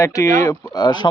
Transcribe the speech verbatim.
একটি